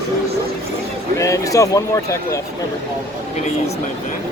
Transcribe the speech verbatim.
And you still have one more tech left. Remember, I'm going to use my thing.